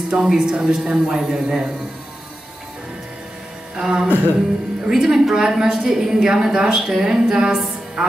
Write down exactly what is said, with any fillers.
donkeys to understand why they're there. Um, Rita McBride möchte Ihnen gerne darstellen, dass